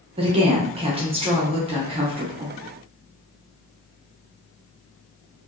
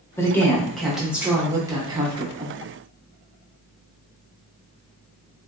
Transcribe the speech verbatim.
But again, Captain Straw looked uncomfortable.